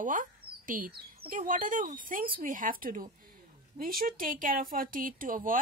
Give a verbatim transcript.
our teeth. Okay, what are the things we have to do? We should take care of our teeth to avoid